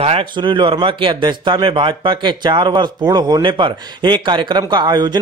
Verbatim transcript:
विधायक सुनील वर्मा की अध्यक्षता में भाजपा के चार वर्ष पूर्ण होने पर एक कार्यक्रम का आयोजन